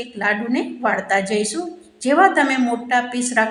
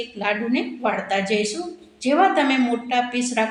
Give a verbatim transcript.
લાડુને વાળતા જઈશું. જેવા તમે મોટા પીસ રાખ